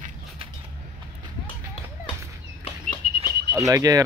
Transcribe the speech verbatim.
అలాగే